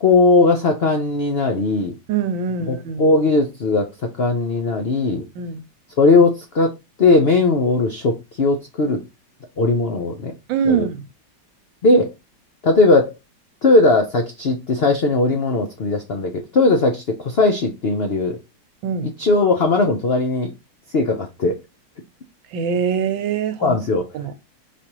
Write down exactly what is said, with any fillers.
工が盛んになり、うんうん木工技術が盛んになり、うん、それを使って綿を織る食器を作る、織物をね。うん、で、例えば、豊田佐吉って最初に織物を作り出したんだけど、豊田佐吉って湖西市って今でいう、うん、一応浜名湖の隣に生家があって、へえ、そうなんですよ。